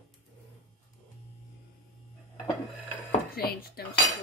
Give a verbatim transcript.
Gente, temos que